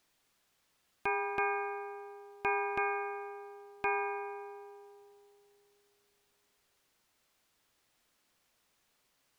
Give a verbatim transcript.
(no speech)